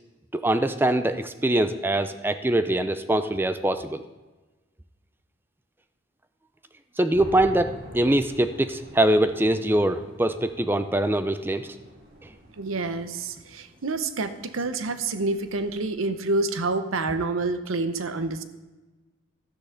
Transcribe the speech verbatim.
to understand the experience as accurately and responsibly as possible. So, do you find that any skeptics have ever changed your perspective on paranormal claims? Yes. You know, skepticals have significantly influenced how paranormal claims are understood